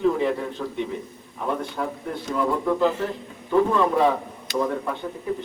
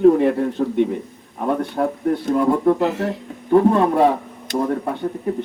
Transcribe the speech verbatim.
উনি অ্যাটেনশন দিবে। আমাদের সাথে সীমাবদ্ধতা আছে, তবু আমরা তোমাদের পাশে থেকে